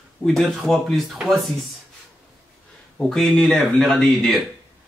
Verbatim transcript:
ويدير ثلاثة بلس ثلاثة ستة. وكاين اللي لاعب اللي غادي يدير